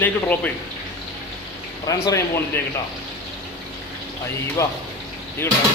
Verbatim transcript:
ഇതിലേക്ക് ഡ്രോപ്പ് ചെയ്യും, ട്രാൻസ്ഫർ ചെയ്യാൻ പോകുന്നതിലേക്ക് കേട്ടോ. അയ്യോ ഈ